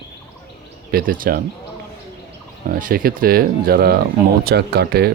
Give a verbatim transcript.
পেতে চান সেক্ষেত্রে যারা মৌচাক কাটে